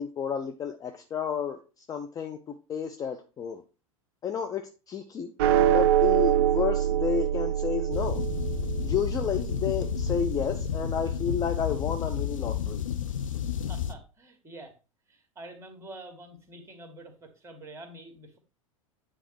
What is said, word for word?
for a little extra or something to taste at home. I know it's cheeky, but the worst they can say is no. Usually they say yes, and I feel like I won a mini lottery. Yeah, I remember once sneaking a bit of extra biryani before.